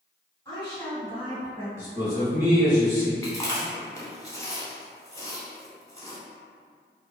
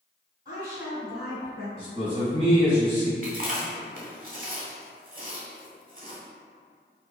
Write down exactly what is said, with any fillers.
Dispose of me as you see.